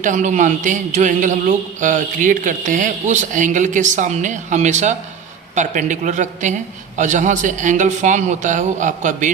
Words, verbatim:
हम लोग मानते हैं जो एंगल हम लोग क्रिएट करते हैं उस एंगल के सामने हमेशा परपेंडिकुलर रखते हैं और जहाँ से एंगल फॉर्म होता है वो आपका बेस